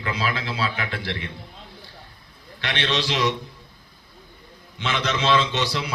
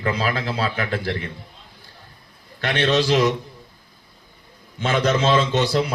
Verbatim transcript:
బ్రహ్మాండంగా మాట్లాడడం జరిగింది. కానీ ఈరోజు మన ధర్మవరం కోసం